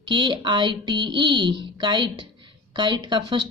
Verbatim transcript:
के I T E, kite. Kite का first